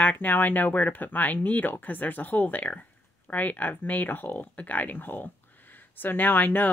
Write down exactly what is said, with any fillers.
back. Now I know where to put my needle because there's a hole there, right? I've made a hole, a guiding hole. So now I know